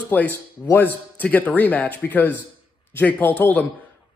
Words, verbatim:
place was to get the rematch because Jake Paul told him,